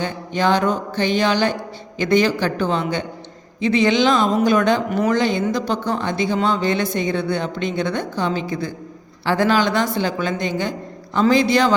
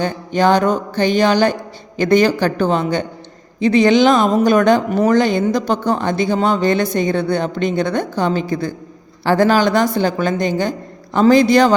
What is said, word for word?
யாரோ கையால் எதையோ கட்டுவாங்க. இது எல்லாம் அவங்களோட மூளை எந்த பக்கம் அதிகமாக வேலை செய்கிறது அப்படிங்கிறத காமிக்குது. அதனால தான் சில குழந்தைங்க அமைதியாக